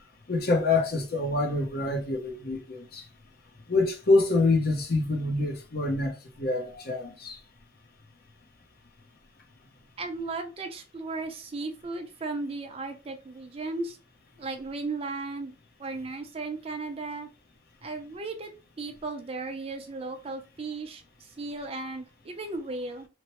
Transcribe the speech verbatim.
which have access to a wider variety of ingredients. Which coastal region seafood would you explore next if you had a chance? I'd love to explore seafood from the Arctic regions like Greenland or northern Canada. I've read that people there use local fish, seal, and even whale,